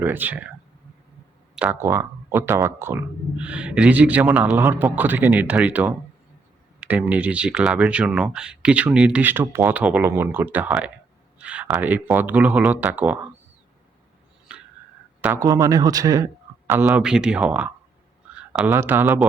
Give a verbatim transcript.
রয়েছে, তাকওয়া ও তাওয়াক্কুল। রিজিক যেমন আল্লাহর পক্ষ থেকে নির্ধারিত, তেমনি রিজিক লাভের জন্য কিছু নির্দিষ্ট পথ অবলম্বন করতে হয়, আর এই পথগুলো হলো তাকওয়া। তাকওয়া মানে হচ্ছে আল্লাহ ভীতি হওয়া। আল্লাহ তাআলা